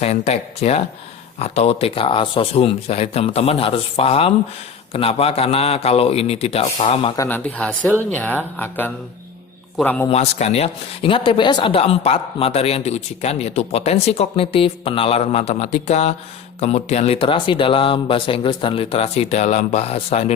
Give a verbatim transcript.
Tentek ya, atau T K A Soshum. Jadi teman-teman harus paham. Kenapa? Karena kalau ini tidak paham maka nanti hasilnya akan kurang memuaskan ya. Ingat, T P S ada empat materi yang diujikan, yaitu potensi kognitif, penalaran matematika, kemudian literasi dalam bahasa Inggris dan literasi dalam bahasa Indonesia.